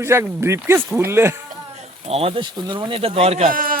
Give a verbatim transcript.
Briefcase খুললে আমাদের সুন্দরবনে এটা দরকার।